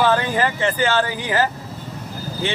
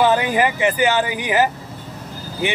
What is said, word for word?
आ रही हैं, कैसे आ रही हैं।